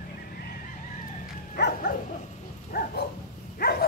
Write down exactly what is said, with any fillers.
(no speech)